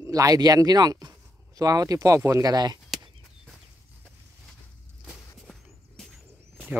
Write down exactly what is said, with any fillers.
หลายเดือนพี่น้องส่วนเขาที่พ่อฝนก็ได้เดี๋ยว